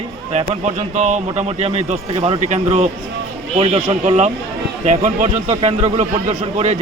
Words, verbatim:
তো এখন পর্যন্ত মোটামুটি আমি দশ থেকে বারোটি কেন্দ্র পরিদর্শন করলাম। তো এখন পর্যন্ত কেন্দ্রগুলো পরিদর্শন করে